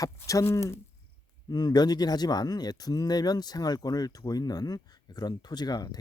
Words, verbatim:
합천 면이긴 하지만 둔내면 생활권을 두고 있는 그런 토지가